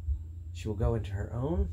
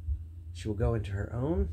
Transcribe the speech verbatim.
She will go into her own